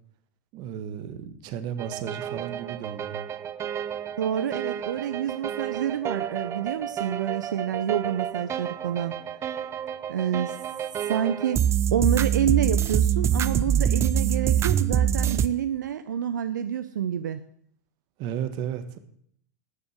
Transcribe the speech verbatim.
Ee, çene masajı falan gibi de oluyor. Doğru, evet, öyle yüz masajları var. Ee, biliyor musun böyle şeyler, yoga masajları falan. Ee, sanki onları elle yapıyorsun ama burada eline gerek yok. Zaten dilinle onu hallediyorsun gibi. Evet, evet.